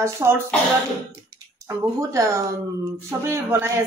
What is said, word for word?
shorts बहुत सभी बनाई